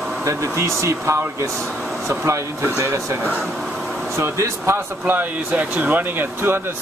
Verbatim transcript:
then the D C power gets supplied into the data center. So this power supply is actually running at two hundred